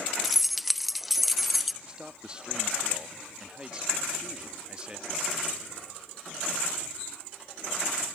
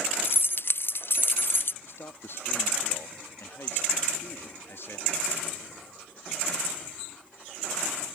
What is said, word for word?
Stop the stream flow and take some. I said.